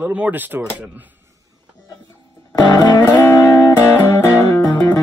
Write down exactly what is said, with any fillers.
A little more distortion.